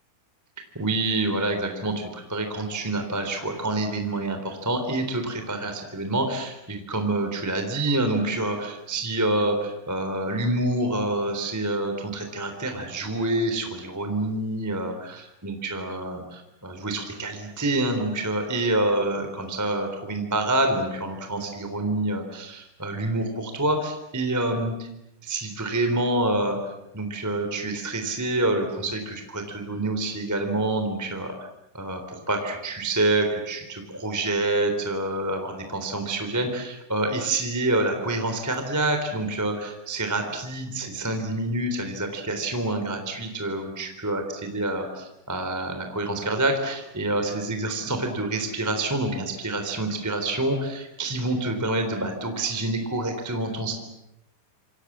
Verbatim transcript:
Oui, voilà, exactement, tu es préparé quand tu n'as pas le choix, quand l'événement est important et te préparer à cet événement et comme, heu, tu l'as dit, hein, donc heu, si, heu heu, l'humour, heu, c'est, heu, ton trait de caractère, bah, jouer sur l'ironie, heu, donc heu heu, jouer sur tes qualités, hein, donc heu et heu, comme ça, heu, trouver une parade, donc en l'occurrence l'ironie, heu heu, l'humour pour toi et hem, si vraiment, heu, donc heu, tu es stressé, heu, le conseil que je pourrais te donner aussi également donc heu heu, pour pas que tu sais, que tu te projettes, heu, avoir des pensées anxiogènes, heu, essayer, heu, la cohérence cardiaque donc heu, c'est rapide, c'est cinq dix minutes, il y a des applications, hein, gratuites, heu, où tu peux accéder à à la cohérence cardiaque et heu, c'est des exercices en fait de respiration donc inspiration, expiration qui vont te permettre de, bah, d'oxygéner correctement ton